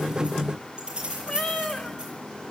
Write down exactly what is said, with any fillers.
(no speech)